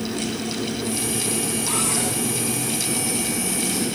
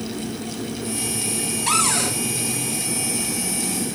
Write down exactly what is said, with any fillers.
(no speech)